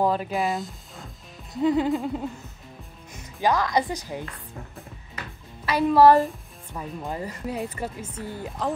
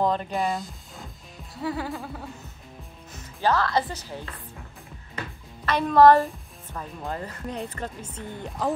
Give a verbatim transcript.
Morgen. Ja, es ist heiß. Einmal, zweimal. Wir haben jetzt gerade unsere